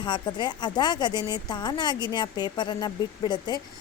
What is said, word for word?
ಹಾಕಿದ್ರೆ ಅದಾಗದೇನೆ ತಾನಾಗಿನೇ ಆ ಪೇಪರನ್ನು ಬಿಟ್ಬಿಡುತ್ತೆ.